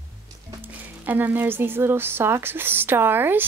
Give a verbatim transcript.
And then there's these little socks with stars.